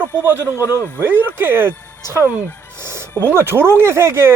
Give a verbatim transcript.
뽑아주는 거는 왜 이렇게 참 뭔가 조롱의 세계